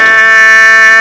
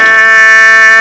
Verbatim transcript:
(no speech)